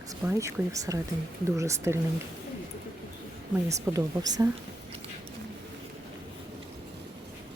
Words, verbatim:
З баєчкою всередині. Дуже стильненький. Мені сподобався.